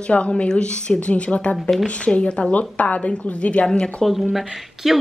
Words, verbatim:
Aqui, ó, arrumei hoje cedo, gente. Ela tá bem cheia, tá lotada. Inclusive, a minha coluna, que